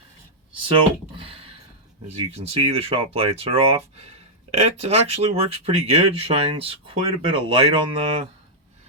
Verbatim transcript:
So, as you can see, the shop lights are off. It actually works pretty good, shines quite a bit of light on the